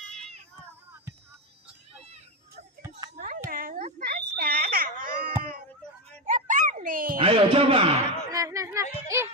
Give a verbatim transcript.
Ayo coba. Nah, nah, nah. Ih,